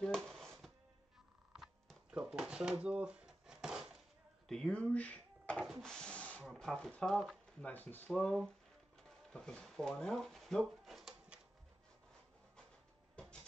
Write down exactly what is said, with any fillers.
Good. Cut both sides off. The huge. I'm gonna pop the top, nice and slow. Nothing's falling out. Nope.